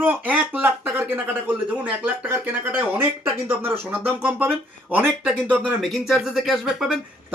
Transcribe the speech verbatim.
এক লাখ টাকার কেনাকাটা করলে দেখুন এক লাখ টাকার কেনাকাটায় অনেকটা কিন্তু আপনারা সোনার দাম কম পাবেন, অনেকটা কিন্তু আপনারা মেকিং চার্জেসে ক্যাশব্যাক পাবেন।